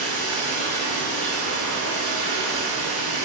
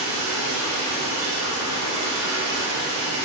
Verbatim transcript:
(no speech)